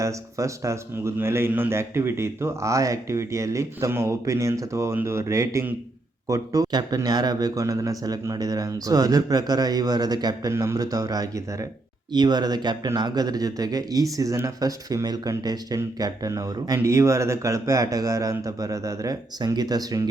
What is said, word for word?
Task first task ಮುಗಿದ್ಮೇಲೆ ಇನ್ನೊಂದು activity ಇತ್ತು. ಆ ಆ್ಯಕ್ಟಿವಿಟಿಯಲ್ಲಿ ತಮ್ಮ ಒಪಿನಿಯನ್ಸ್ ಅಥವಾ ಒಂದು ರೇಟಿಂಗ್ ಕೊಟ್ಟು ಕ್ಯಾಪ್ಟನ್ ಯಾರಾಗಬೇಕು ಅನ್ನೋದನ್ನ ಸೆಲೆಕ್ಟ್ ಮಾಡಿದ್ದಾರೆ ಅನ್ಕೋ. ಸೊ ಅದ್ರ ಪ್ರಕಾರ ಈ ವಾರದ ಕ್ಯಾಪ್ಟನ್ ನಮ್ರತಾ ಅವರು ಆಗಿದ್ದಾರೆ. ಈ ವಾರದ ಕ್ಯಾಪ್ಟನ್ ಆಗೋದ್ರ ಜೊತೆಗೆ ಈ season first female contestant captain ಅವರು. ಅಂಡ್ ಈ ವಾರದ ಕಳಪೆ ಆಟಗಾರ ಅಂತ ಬರೋದಾದ್ರೆ ಸಂಗೀತ ಶೃಂಗೇರಿ